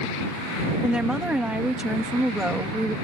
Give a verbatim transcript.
When their mother and I returned from a row, we